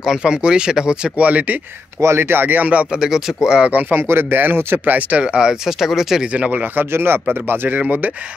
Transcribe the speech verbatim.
Confirm করি সেটা হচ্ছে কোয়ালিটি কোয়ালিটি আগে আমরা আপনাদেরকে হচ্ছে কনফার্ম করে দেন হচ্ছে প্রাইসটার চেষ্টা করি হচ্ছে রিজনেবল রাখার জন্য আপনাদের বাজেটের মধ্যে।